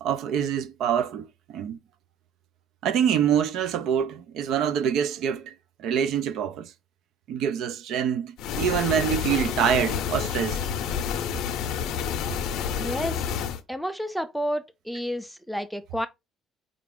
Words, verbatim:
of is is powerful. I mean, I think emotional support is one of the biggest gift relationship offers. It gives us strength even when we feel tired or stressed. Yes, emotional support is like a quiet